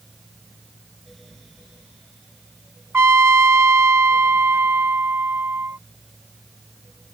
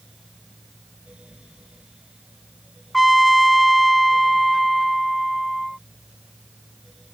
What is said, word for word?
(no speech)